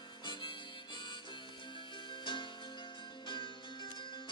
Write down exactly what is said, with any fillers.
(no speech)